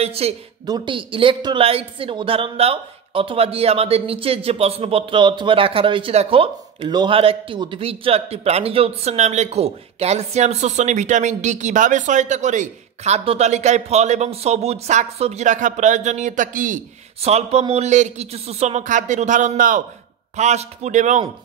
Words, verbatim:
রয়েছে দুটি ইলেকট্রোলাইটসের উদাহরণ দাও অথবা দিয়ে আমাদের নিচের যে প্রশ্নপত্র অথবা রাখা রয়েছে দেখো লোহার একটি উদ্ভিজ্জ একটি প্রাণীজ উৎসের নাম লেখো, ক্যালসিয়াম শোষণে ভিটামিন ডি কিভাবে সহায়তা করে, খাদ্য তালিকায় ফল এবং সবুজ শাকসবজি রাখা প্রয়োজনীয়তা কি, স্বল্প মূল্যের কিছু সুষম খাদ্যের উদাহরণ দাও, ফাস্ট ফুড এবং